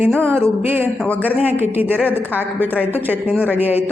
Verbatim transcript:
ಇನ್ನು ರುಬ್ಬಿ ಒಗ್ಗರಣೆ ಹಾಕಿ ಇಟ್ಟಿದ್ದಾರೆ, ಅದಕ್ಕೆ ಹಾಕಿಬಿಟ್ರಾಯ್ತು. ಚಟ್ನಿನೂ ರೆಡಿ ಆಯಿತು.